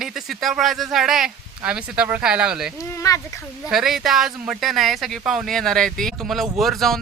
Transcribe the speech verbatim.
इथे सीताफळाचं झाड आहे, आम्ही सीताफळ खायला लागलोय. माझं खाऊन खरं इथे आज मटण आहे, सगळी पाहुणे येणार आहे ती. तुम्हाला वर जाऊन